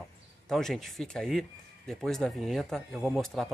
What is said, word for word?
Então, gente, fica aí. Depois da vinheta eu vou mostrar para